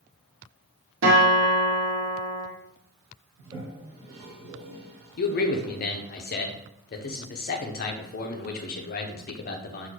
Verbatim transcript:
You agree with me, then, I said, that this is the second type of form in which we should write and speak about the vine.